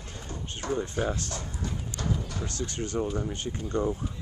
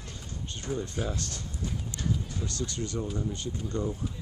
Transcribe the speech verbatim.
which is really fast for six years old. I mean, she can go